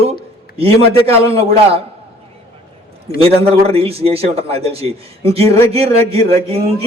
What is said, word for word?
ఈ మధ్య కాలంలో కూడా మీరందరూ కూడా రీల్స్ చేసే ఉంటారు నాకు తెలిసి గిర్ర గిర్ర గిర్ర గింగి